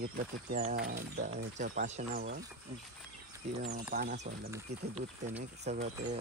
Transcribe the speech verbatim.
घेतलं तर त्या ह्याच्या पाषाणावर ती पाना सोडलं मी तिथे दूध त्याने सगळं ते